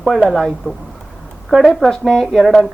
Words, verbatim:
ಕೊಳ್ಳಲಾಯಿತು. ಕಡೆ ಪ್ರಶ್ನೆ ಎರಡು